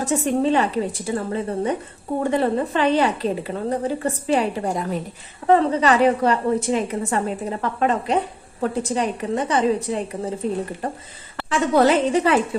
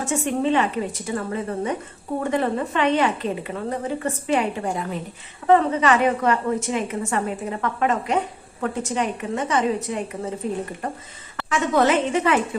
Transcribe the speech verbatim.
കുറച്ച് സിമ്മിലാക്കി വെച്ചിട്ട് നമ്മളിതൊന്ന് കൂടുതലൊന്ന് ഫ്രൈ ആക്കി എടുക്കണം, ഒന്ന് ഒരു ക്രിസ്പി ആയിട്ട് വരാൻ വേണ്ടി. അപ്പോൾ നമുക്ക് കറിയൊക്കെ ഒഴിച്ച് കഴിക്കുന്ന സമയത്ത് ഇങ്ങനെ പപ്പടമൊക്കെ പൊട്ടിച്ച് കഴിക്കുന്ന കറി ഒഴിച്ച് കഴിക്കുന്ന ഒരു ഫീൽ കിട്ടും. അതുപോലെ ഇത് കഴിക്കും